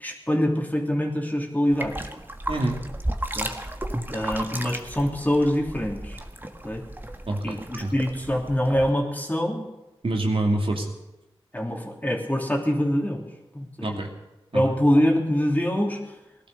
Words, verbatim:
espalha perfeitamente as suas qualidades. Uhum. Uh, mas que são pessoas diferentes. Okay? Okay. O Espírito Santo não é uma pessoa, mas uma, uma força. É, uma, é a força ativa de Deus. Okay. É o poder de Deus